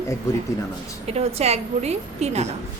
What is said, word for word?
এক ভরি তিন আনা আছে। এটা হচ্ছে এক ভরি তিন আনা।